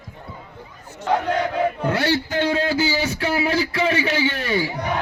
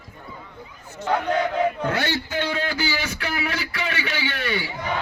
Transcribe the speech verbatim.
ರೈತ ವಿರೋಧಿ ಎಸ್ಕಾಂ ಅಧಿಕಾರಿಗಳಿಗೆ